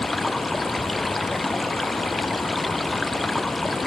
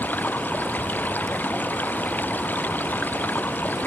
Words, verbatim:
(no speech)